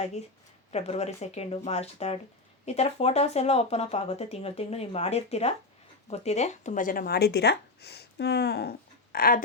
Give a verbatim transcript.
ಆಗಿ February second, March third ಈ ಥರ ಫೋಟೋಸ್ ಎಲ್ಲ ಓಪನ್ ಅಪ್ ಆಗುತ್ತೆ ತಿಂಗಳು ತಿಂಗಳು. ನೀವು ಮಾಡಿರ್ತೀರ ಗೊತ್ತಿದೆ, ತುಂಬ ಜನ ಮಾಡಿದ್ದೀರಾ. ಅದು